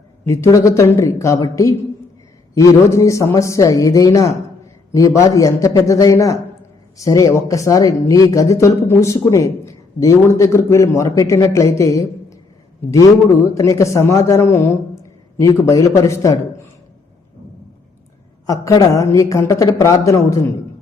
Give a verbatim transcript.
నిత్యుడకు తండ్రి. కాబట్టి ఈరోజు నీ సమస్య ఏదైనా, నీ బాధ ఎంత పెద్దదైనా సరే, ఒక్కసారి నీ గది తలుపు మూసుకుని దేవుని దగ్గరకు వెళ్ళి మొరపెట్టినట్లయితే దేవుడు తన యొక్క సమాధానము నీకు బయలుపరుస్తాడు. అక్కడ నీ కంటతడి ప్రార్థన అవుతుంది.